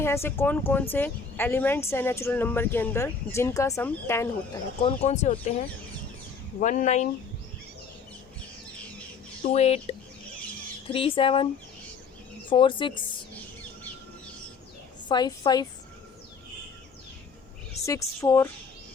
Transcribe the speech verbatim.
ऐसे कौन कौन से एलिमेंट्स हैं नेचुरल नंबर के अंदर जिनका सम टेन होता है? कौन कौन से होते हैं? One nine, to eight, three seven, four six, five five, six four,